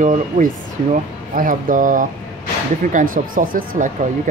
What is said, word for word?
your wish. You know, I have the different kinds of sauces, like uh, you can